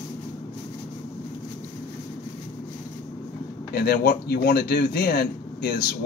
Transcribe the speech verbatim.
And then what you want to do then is